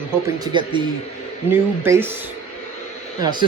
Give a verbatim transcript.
I'm hoping to get the new base uh, system